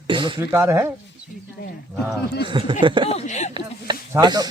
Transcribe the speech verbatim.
बोलो स्वीकार है। हाँ